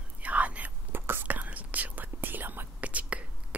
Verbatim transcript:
Yani bu kıskançlık değil ama gıcık.